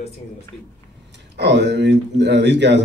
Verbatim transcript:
Those teams in the state. Oh, I mean, uh, these guys